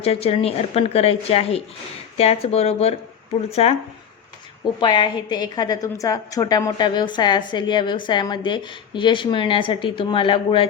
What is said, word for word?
च्या चरणी अर्पण करायचे आहे। त्याचबरोबर पुढचा उपाय आहे ते एखादा तुमचा छोटा मोठा व्यवसाय असेल, या व्यवसायामध्ये यश मिळण्यासाठी तुम्हाला गुळाची